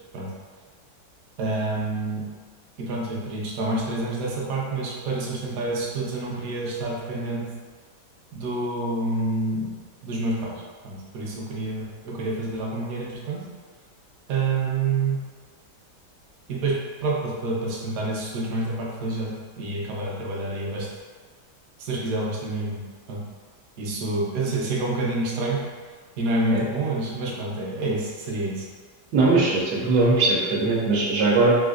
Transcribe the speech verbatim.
Um, e pronto, eu queria estudar mais três anos dessa parte, mas para sustentar esses estudos eu não queria estar dependente do, dos meus pais. Pronto, por isso eu queria, eu queria fazer algum dinheiro entretanto. Um, e depois, pronto, para, para sustentar esses estudos mais a parte religiosa e acabar a trabalhar aí bastante. Se Deus quiser, bastante. Isso, eu sei, sei que é um bocadinho estranho e não é muito bom, mas, mas pronto, é, é isso, seria isso. Não, mas sem dúvida eu percebo perfeitamente, mas já agora